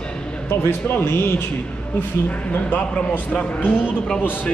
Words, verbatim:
talvez pela lente, enfim, não dá para mostrar tudo para você